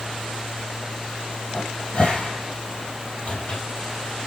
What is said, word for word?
(no speech)